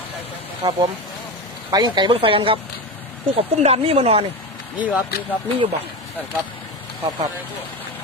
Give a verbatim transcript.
ครับผมไปยังไก่เบิ้งไฟกันครับผู้ขับปุ้มดันนี่มานอนนี่นี่ครับนี่ครับนี่อยู่บ่ครับครับครับ